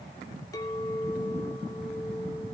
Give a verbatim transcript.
(no speech)